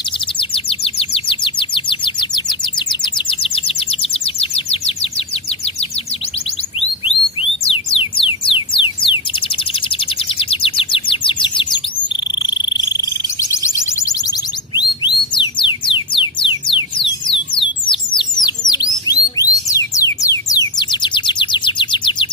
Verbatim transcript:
(no speech)